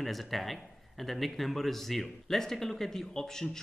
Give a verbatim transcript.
as a tag, and the nick number is zero. Let's take a look at the option